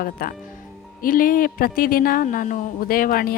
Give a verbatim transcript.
ಸ್ವಾಗತ. ಇಲ್ಲಿ ಪ್ರತಿದಿನ ನಾನು ಉದಯವಾಣಿಯ